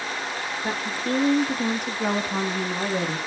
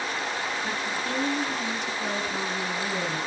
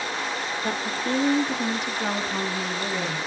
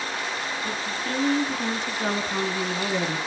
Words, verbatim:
But before you begin to dwell upon me already,